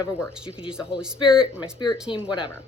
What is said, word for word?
whatever works. You could use the Holy Spirit, my spirit team, whatever.